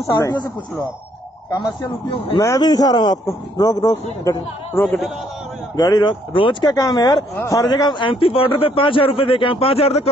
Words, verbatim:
साथियों से पूछ लो आप, कमर्शियल उपयोग। मैं भी दिखा रहा हूँ आपको। रोक रोक रोक गाड़ी रोक। रोज का काम है यार, हर जगह एमपी बॉर्डर पे पाँच हजार रूपए दे के पाँच हजार तक